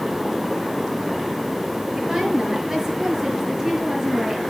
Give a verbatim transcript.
If I am not, I suppose it is the tantalizing way